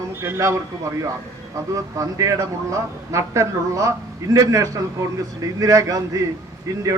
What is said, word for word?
നമുക്ക് എല്ലാവർക്കും അറിയാം. അത് തൻ്റെ ഇടമുള്ള നട്ടലുള്ള ഇന്ത്യൻ നാഷണൽ കോൺഗ്രസിന്റെ ഇന്ദിരാഗാന്ധി ഇന്ത്യയുടെ